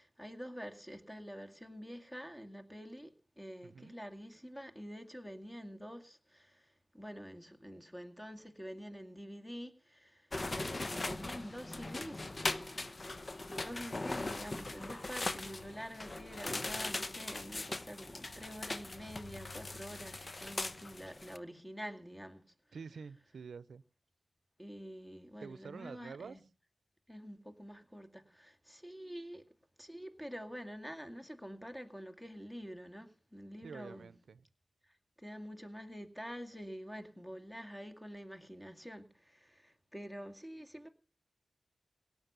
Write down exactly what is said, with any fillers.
Hay dos versiones, esta es la versión vieja en la peli, eh, que es Ujú. larguísima y de hecho venía en dos, bueno, en su, en su entonces que venían en D V D, venían dos C Ds, dos D V Ds, digamos, en dos partes, y lo larga que era, duraba, no sé, una cosa como tres horas y media, cuatro horas, algo así, la, la original, digamos. Sí, sí, sí, ya sé. Y ¿Te bueno, la gustaron las nueva es, nuevas? es un poco más corta. Sí, sí, pero bueno, nada, no se compara con lo que es el libro, ¿no? El Sí, libro obviamente. te da mucho más detalles y bueno, volás ahí con la imaginación. Pero sí, sí me